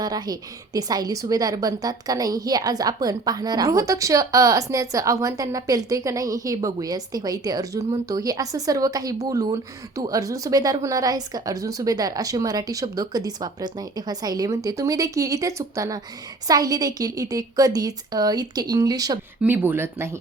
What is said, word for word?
आहे ते सायली सुभेदार बनतात का नाही हे आज आपण पाहणार आहोत. गृहदक्ष असण्याचं आव्हान त्यांना पेलते का नाही हे बघूयाच. तेव्हा इथे अर्जुन म्हणतो हे असं सर्व काही बोलून तू अर्जुन सुभेदार होणार आहेस का? अर्जुन सुभेदार असे मराठी शब्द कधीच वापरत नाही. तेव्हा सायली म्हणते तुम्ही देखील इथे चुकताना. सायली देखील इथे कधीच इतके इंग्लिश शब्द मी बोलत नाही.